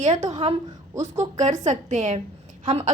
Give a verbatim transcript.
या तो हम उसको कर सकते हैं। हम